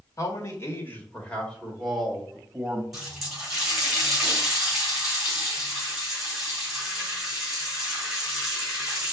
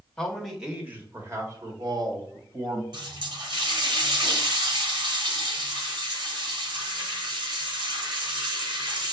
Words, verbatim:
How many ages perhaps revolve form